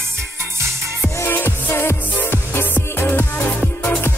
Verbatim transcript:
(no speech)